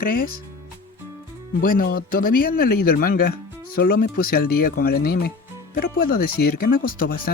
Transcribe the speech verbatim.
¿crees? Bueno, todavía no he leído el manga, solo me puse al día con el anime, pero puedo decir que me gustó bastante.